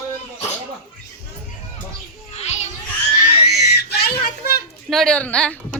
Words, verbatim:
ನೋಡಿ ಅವ್ರನ್ನ